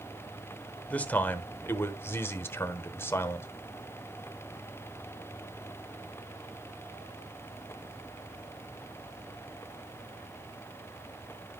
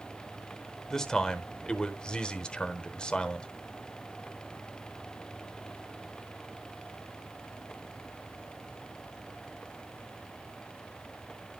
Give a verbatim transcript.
This time, it was Zizi's turn to be silent.